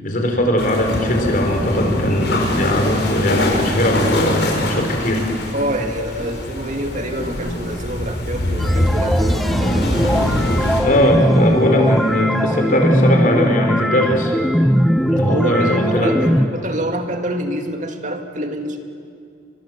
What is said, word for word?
بالذات الفترة اللي قعدها في تشيلسي على ما اعتقد كان يعني مشكلة ماتشات كتير. اه يعني مورينيو تقريبا ما كانش منزله بالاحتياط. اه ولا بس بتاعت الصراحة يعني تدرس هو زي ما قلت لك الفترة اللي هو راح فيها الدوري الانجليزي ما كانش بيعرف يتكلم انجلش.